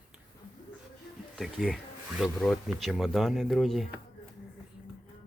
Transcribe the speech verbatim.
Такі добротні чемодани, друзі.